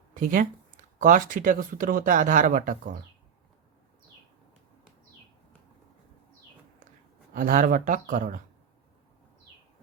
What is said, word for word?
ठीक है। Cos theta का सूत्र होता है आधार बटा कोण, आधार बटा कर्ण।